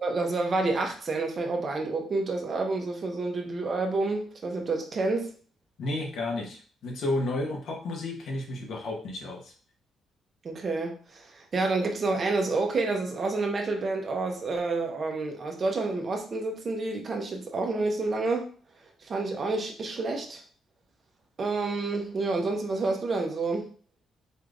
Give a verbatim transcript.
Also da war die achtzehn, das fand ich auch beeindruckend, das Album, so für so ein Debütalbum. Ich weiß nicht, ob du das kennst. Nee, gar nicht. Mit so neueren Popmusik kenne ich mich überhaupt nicht aus. Okay. Ja, dann gibt es noch Anus Okay, das ist auch so eine Metalband aus, äh, ähm, aus Deutschland, im Osten sitzen die. Die kannte ich jetzt auch noch nicht so lange. Die fand ich auch nicht schlecht. Ähm, ja, ansonsten, was hörst du denn so?